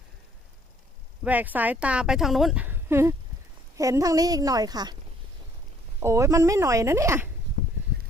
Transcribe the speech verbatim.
แหวกสายตาไปทางนู้น เห็นทางนี้อีกหน่อยค่ะโอ้ยมันไม่หน่อยนะเนี่ย